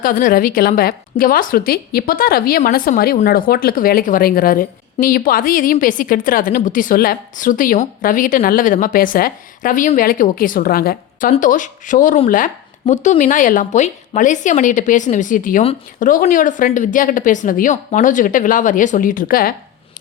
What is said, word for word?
அதுன்னு ரவி கிளம்ப, இங்கே வா ஸ்ருதி, இப்போ தான் ரவியை மனசை மாதிரி உன்னோட ஹோட்டலுக்கு வேலைக்கு வரேங்கிறாரு, நீ இப்போ அதையும் இதையும் பேசி கெடுத்துறாதுன்னு புத்தி சொல்ல, ஸ்ருதியும் ரவிகிட்ட நல்ல விதமாக பேச ரவியும் வேலைக்கு ஓகே சொல்கிறாங்க. சந்தோஷ் ஷோரூமில் முத்து மீனா எல்லாம் போய் மலேசியா மணிகிட்ட பேசின விஷயத்தையும் ரோகிணியோட ஃப்ரெண்டு வித்யா கிட்ட பேசினதையும் மனோஜ்கிட்ட விலாவாரியாக சொல்லிட்டு இருக்க,